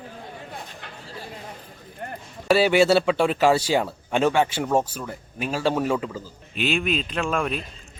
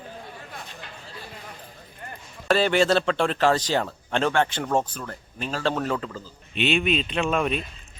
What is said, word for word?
വളരെ വേദനപ്പെട്ട ഒരു കാഴ്ചയാണ് അനൂപ് ആക്ഷൻ വ്ളോഗ്സിലൂടെ നിങ്ങളുടെ മുന്നിലോട്ട് വിടുന്നത്. ഈ വീട്ടിലുള്ളവർ